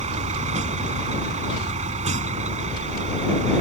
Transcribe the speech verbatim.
(no speech)